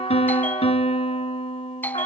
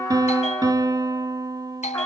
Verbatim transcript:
(no speech)